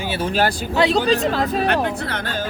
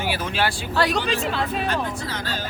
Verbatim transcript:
논의하시고. 아 이거 빼지 마세요. 안 뺏진 않아요.